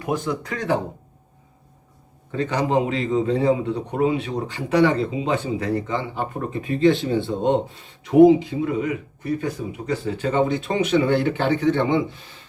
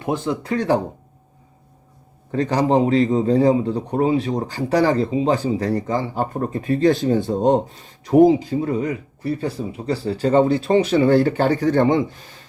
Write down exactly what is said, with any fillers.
벌써 틀리다고. 그러니까 한번 우리 그 매니아분들도 그런 식으로 간단하게 공부하시면 되니까 앞으로 이렇게 비교하시면서 좋은 기물을 구입했으면 좋겠어요. 제가 우리 청욱 씨는 왜 이렇게 가르쳐 드리냐면